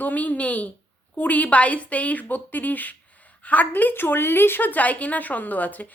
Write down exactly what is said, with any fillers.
একদমই নেই। কুড়ি বাইশ তেইশ বত্রিশ হার্ডলি চল্লিশও যায় কিনা সন্দেহ আছে।